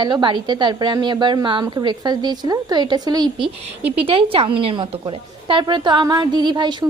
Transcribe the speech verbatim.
Hello বাড়িতে। তারপরে আমি আবার মা আমাকে ব্রেকফাস্ট দিয়েছিল, তো এটা ছিল ইপি। ইপিটাই চাউমিনের মতো করে। তারপরে তো আমার দিদি ভাই